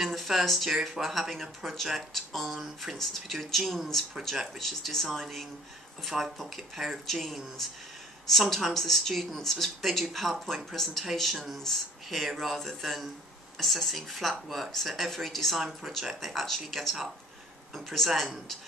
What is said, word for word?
In the first year, if we're having a project on, for instance, we do a jeans project, which is designing a five-pocket pair of jeans. Sometimes the students, they do PowerPoint presentations here rather than assessing flat work, so every design project they actually get up and present.